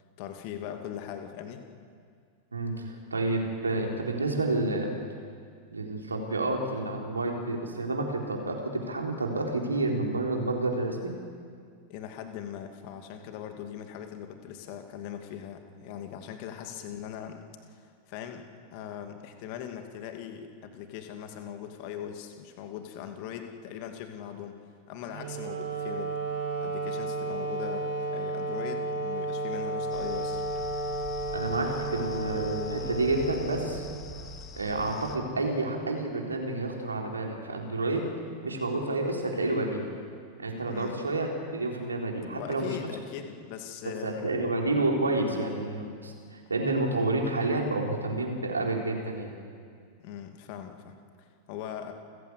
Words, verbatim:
ترفيه بقى كل حاجة، فاهمني؟ مم. طيب انت بالنسبة لل... للتطبيقات او الموبايل، استخدامك للتطبيقات، كنت بتحمل تطبيقات كتير من بره نظام ذات الاصطناعي؟ إلى حد ما، فعشان كده برضو دي من الحاجات اللي كنت لسه أكلمك فيها، يعني عشان كده حاسس إن أنا فاهم. آه، احتمال إنك تلاقي ابلكيشن مثلا موجود في اي او اس مش موجود في اندرويد تقريبا شبه معدوم، أما العكس موجود كتير جدا. ابلكيشنز تبقى موجودة آه، اندرويد وميبقاش في منها نسخة اي او اس. انا معاك في الحتة دي جدا، بس آه، اعتقد اي اي برنامج هيخطر على بالك في اندرويد مش موجود في اي او اس هتلاقي له بديل. يعني انت لو دورت شويه مليون في المية بديل، هو حتى لو مش أكيد نفسه. أكيد بس بس هتلاقي له آه، بديل وكويس يعني، بس لان المطورين حاليا بقوا مهتمين باريل جدا يعني. مم، فاهمك فاهم. هو